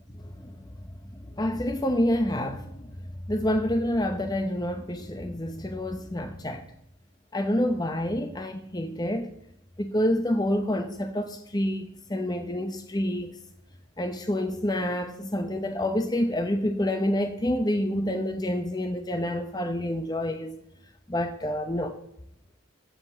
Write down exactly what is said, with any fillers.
Actually, for me, I have. This one particular app that I do not wish existed was Snapchat. I don't know why I hate it, because the whole concept of streaks and maintaining streaks and showing snaps is something that obviously every people, I mean, I think the youth and the Gen Z and the Gen Alpha really enjoys, but uh, no.